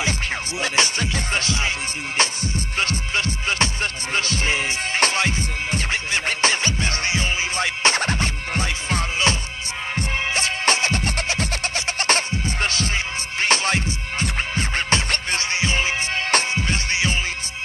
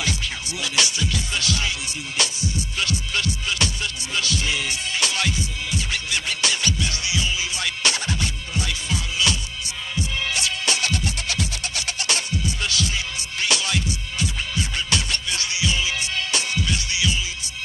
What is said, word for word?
When the streets, that's how we do this. My nigga Fliz. That's the only life, life I know. The street, street life.